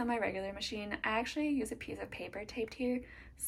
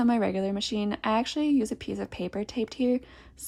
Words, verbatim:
On my regular machine, I actually use a piece of paper taped here